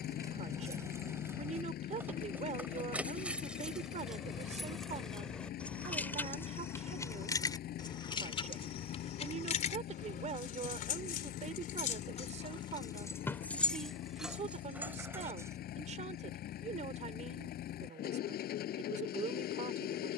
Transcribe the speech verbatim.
Archer. When you know perfectly well you're only your baby brother that you're so fond of. Oh, man, how can you? Archer. When you know perfectly well you're only your baby brother that you're so fond of. See, he's sort of under a spell. Enchanted. You know what I mean. It was a gloomy party.